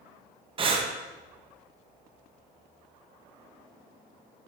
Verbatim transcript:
(no speech)